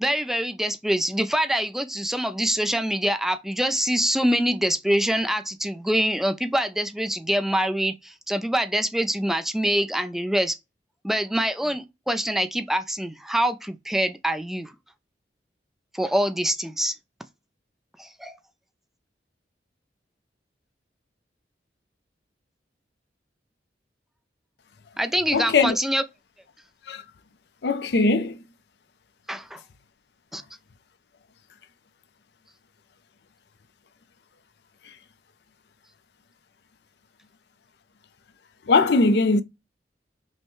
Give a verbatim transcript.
very very desperate. The fact that you go to some of dis social media app, you just see so many desperation attitude going on. People are desperate to get married, some people are desperate to match make and the rest. But my own question I keep asking, how prepared are you for all dis things? I think you can Okay. continue. Okay. One thing again is